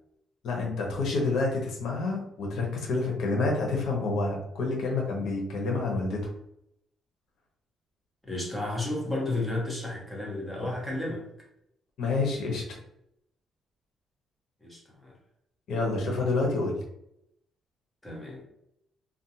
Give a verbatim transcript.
لأ، أنت تخش دلوقتي تسمعها وتركّز كده في الكلمات، هتفهم هو كل كلمة كان بيتكلمها عن والدته. قشطة، هشوف برضه فيديوهات تشرح الكلام ده وهكلمك. ماشي قشطة. قشطة. يلا شوفها دلوقتي وقُل لي. تمام.